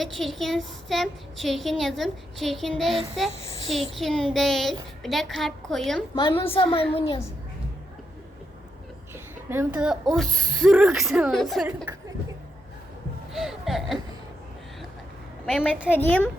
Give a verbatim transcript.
Çirkinse çirkin yazın. Çirkin değilse çirkin değil. Bir de kalp koyun. Maymunsa maymun yazın. Benim tabi osuruksa osuruk. Mehmet Ali'yim.